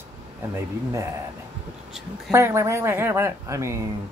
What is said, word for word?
And they'd be mad. I mean...